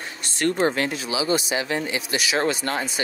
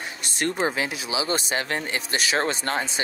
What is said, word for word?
Super vintage logo seven. If the shirt was not in such